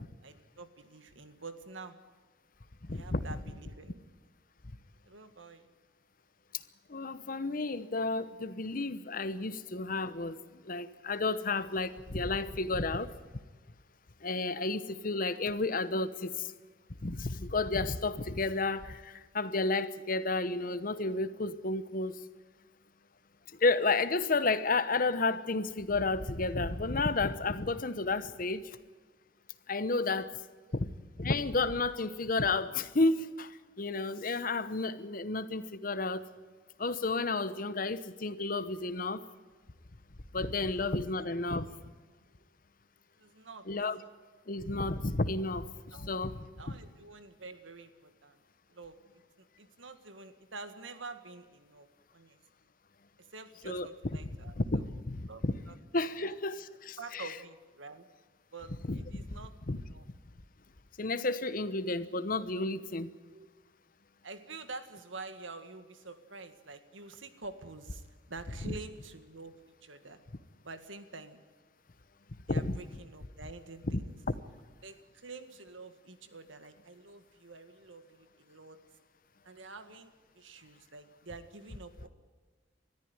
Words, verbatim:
I did not believe in. But now I have that belief again. So what about you? Well, for me, the the belief I used to have was like adults have like their life figured out. Uh, I used to feel like every adult is got their stuff together, have their life together. You know, it's not a reckless bonkers. Yeah, like I just felt like I, I don't had things figured out together. But now that I've gotten to that stage, I know that I ain't got nothing figured out. You know, they have no, n- nothing figured out. Also, when I was younger, I used to think love is enough, but then love is not enough. It is not. Love is not enough. That one, So, that one is even very, very important. Love. It's it's not even. It has never been enough, honestly. Except you just so want to lie to yourself. Love is not enough. It's part of it, right? But it is not enough. it's a necessary ingredient, but not the only thing. I feel that is why you'll, you'll be surprised. Like you see couples that claim to love each other, but at the same time they are breaking up, they're ending things. They claim to love each other, like I love you, I really love you a lot, and they're having issues, like they are giving up